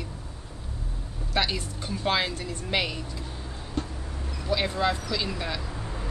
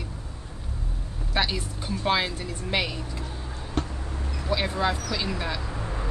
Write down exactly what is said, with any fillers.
that is combined and is made, whatever I've put in that